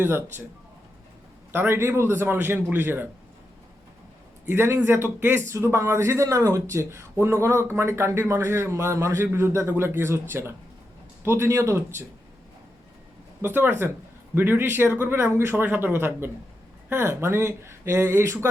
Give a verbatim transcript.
যাচ্ছে। তারা এটাই বলতেছে মালয়েশিয়ান পুলিশেরা, ইদানিং যে এত কেস শুধু বাংলাদেশিদের নামে হচ্ছে, অন্য কোনো মানে কান্ট্রির মানুষের মানুষের বিরুদ্ধে এতগুলো কেস হচ্ছে না, প্রতিনিয়ত হচ্ছে। বুঝতে পারছেন? ভিডিওটি শেয়ার করবেন, এমনকি সবাই সতর্ক থাকবেন। হ্যাঁ, মানে এই সুকা